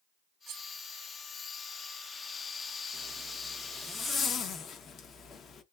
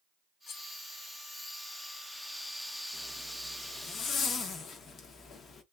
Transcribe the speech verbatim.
(no speech)